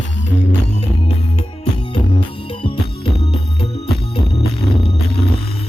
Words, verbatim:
(no speech)